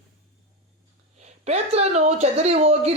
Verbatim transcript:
ಪೇತ್ರನು ಚದರಿ ಹೋಗಿ